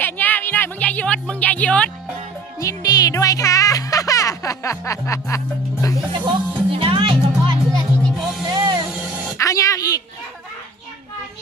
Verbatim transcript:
แต่ย่าพี่หน่อยมึงอย่าหยุดมึงอย่าหยุดยินดีด้วยค่ะที่จะพกพี่น้อยขอพรเพื่อนที่จะพกเด้อเอาย่าอีก